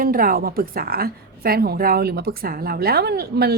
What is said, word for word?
นเรามาปรึกษาแฟนของเราหรือมาปรึกษาเราแล้วมันมัน